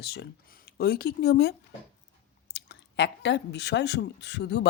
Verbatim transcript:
আসল ঐকিক নিয়মে একটা বিষয় শুধু